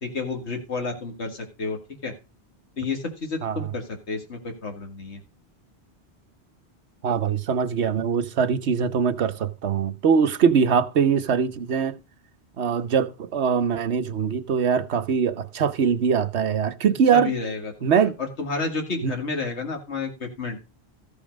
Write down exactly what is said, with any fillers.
ठीक है, वो ग्रिप वाला तुम कर सकते हो, ठीक है। तो ये सब चीजें तो तुम हाँ कर सकते हो, इसमें कोई प्रॉब्लम नहीं है। हाँ भाई, समझ गया मैं। वो सारी चीज़ें तो मैं कर सकता हूँ, तो उसके बिहाफ पे ये सारी चीज़ें अ, जब मैनेज होंगी तो यार काफ़ी अच्छा फील भी आता है यार, क्योंकि अच्छा यार भी रहेगा मैं। तुम्हारा, और तुम्हारा जो कि घर में रहेगा ना अपना इक्विपमेंट,